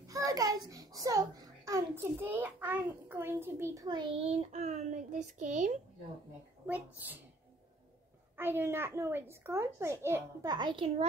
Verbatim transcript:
Hello guys, so um today I'm going to be playing um this game, which I do not know what it's called, but it but I can run.